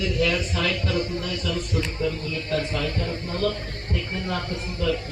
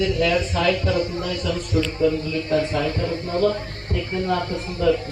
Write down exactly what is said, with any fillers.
Eğer sahil tarafındaysanız çocuklarınızı lütfen sahil tarafına alın. Teknenin arkasında